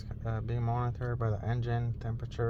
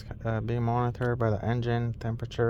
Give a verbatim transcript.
uh, being monitored by the engine temperature.